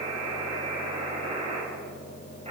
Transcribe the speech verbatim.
(no speech)